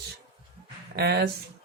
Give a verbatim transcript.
S